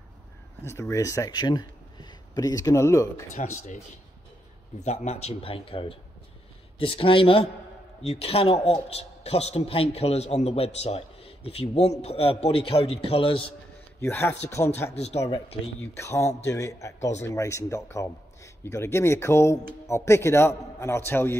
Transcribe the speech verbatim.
There's the rear section, but it is going to look fantastic with that matching paint code. Disclaimer, you cannot opt custom paint colours on the website. If you want uh, body coded colours, you have to contact us directly. You can't do it at gosling racing dot com. You've got to give me a call, I'll pick it up and I'll tell you